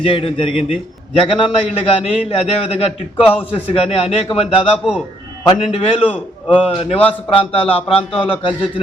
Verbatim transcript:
చేయడం జరిగింది. జగనన్న ఇళ్ళు కానీ అదేవిధంగా టిట్కో హౌసెస్ కానీ అనేక మంది దాదాపు పన్నెండు వేలు నివాస ప్రాంతాలు ఆ ప్రాంతంలో కలిసి వచ్చిన